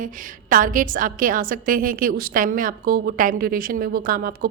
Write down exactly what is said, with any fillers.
targets आपके आ सकते हैं कि उस टाइम में आपको वो टाइम ड्यूरेशन में वो काम आपको